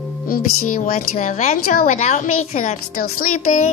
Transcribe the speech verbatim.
So you want to adventure without me because I'm still sleeping.